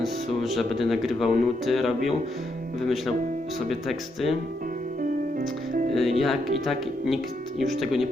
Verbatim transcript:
że będę nagrywał nuty, robił, wymyślał sobie teksty. Jak i tak nikt już tego nie